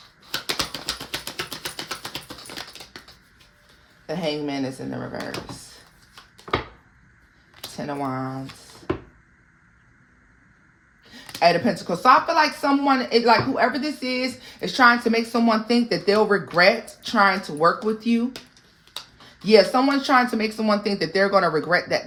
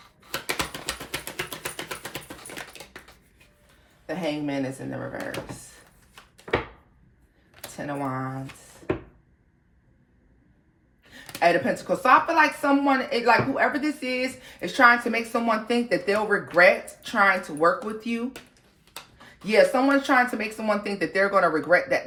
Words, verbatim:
The Hangman is in the reverse. Ten of Wands. Eight of Pentacles. So I feel like someone, like whoever this is, is trying to make someone think that they'll regret trying to work with you. Yeah, someone's trying to make someone think that they're going to regret that